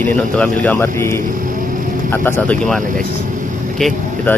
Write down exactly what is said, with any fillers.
Ini untuk ambil gambar di atas atau gimana guys. Oke, kita